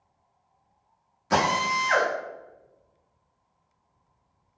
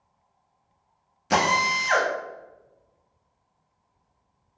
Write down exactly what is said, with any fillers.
(no speech)